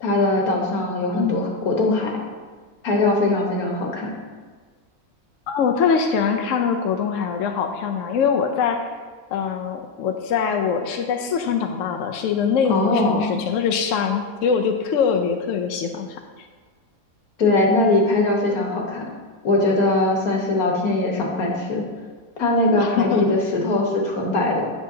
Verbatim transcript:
它的岛上有很多果冻海，拍照非常非常好看。哦，我特别喜欢看那个果冻海，我觉得好漂亮。因为我在，嗯、我在我是在四川长大的，是一个内陆城市，哦，全都是山，所以我就特别特别喜欢海。对，那里拍照非常好看，我觉得算是老天爷赏饭吃。它那个海底的石头是纯白的。